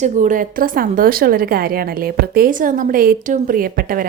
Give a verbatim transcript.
കൂടുക എത്ര സന്തോഷമുള്ളൊരു കാര്യമാണല്ലേ. പ്രത്യേകിച്ച് നമ്മുടെ ഏറ്റവും പ്രിയപ്പെട്ടവർ